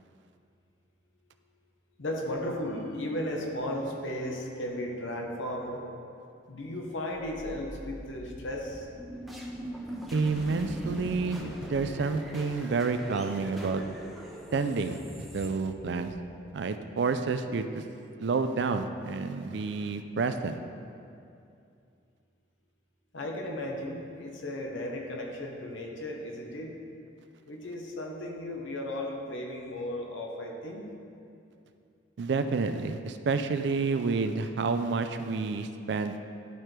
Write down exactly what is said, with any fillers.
That's wonderful. Even a small space can be transformed. Do you find it helps with the stress? Immensely, there's something very calming about tending to plants. Uh, it forces you to slow down and be present. I can imagine it's a direct connection to nature, isn't it? Which is something we are all craving more of, I think. Definitely, especially with how much we spend